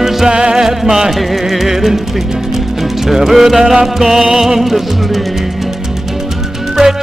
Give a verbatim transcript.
at my head and feet and tell her that I've gone to sleep.